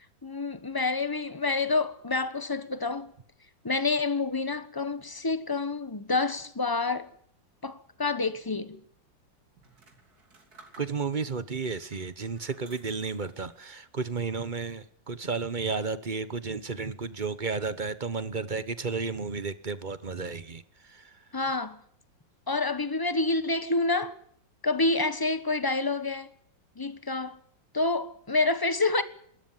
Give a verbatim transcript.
उम, मैंने भी मैंने तो मैं आपको सच बताऊँ, मैंने ये मूवी ना कम से कम दस बार पक्का देख ली है। कुछ मूवीज होती है ऐसी है जिनसे कभी दिल नहीं भरता। कुछ महीनों में, कुछ सालों में याद आती है, कुछ इंसिडेंट, कुछ जोक याद आता है तो मन करता है कि चलो ये मूवी देखते हैं, बहुत मजा आएगी। हाँ, और अभी भी मैं रील देख लूँ ना, कभी ऐसे कोई डायलॉग है गीत का, तो मेरा फिर से मन